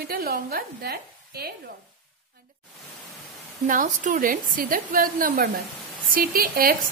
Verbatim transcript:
longer than a rod. Now students, see the twelfth number man. C T X